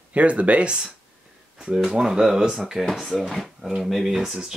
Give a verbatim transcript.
Here's the base. So there's one of those. Okay, so I don't know, maybe this is